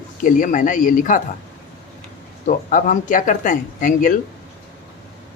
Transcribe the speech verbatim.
के लिए मैंने ये लिखा था। तो अब हम क्या करते हैं, एंगल